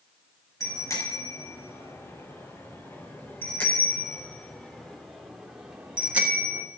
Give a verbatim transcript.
(no speech)